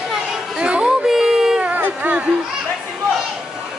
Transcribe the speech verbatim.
Kobe! Kobe!